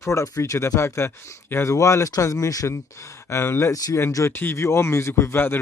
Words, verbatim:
product feature, the fact that it has a wireless transmission and lets you enjoy T V or music without the